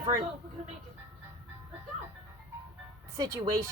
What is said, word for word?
different situation